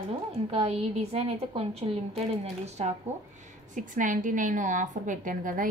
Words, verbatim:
ఇంకా ఈ డిజైన్ అయితే కొంచెం లిమిటెడ్ ఉందండి stock. Six ninety nine offer పెట్టాను కదా.